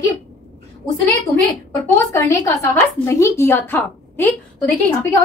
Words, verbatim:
कि उसने तुम्हें प्रपोज करने का साहस नहीं किया था। ठीक, तो देखिए यहाँ पे क्या